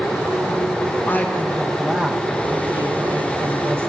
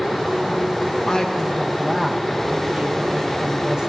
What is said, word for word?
I can help that.